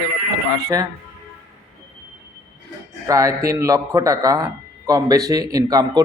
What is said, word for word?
মাসে প্রায় তিন লক্ষ টাকা কম বেশি ইনকাম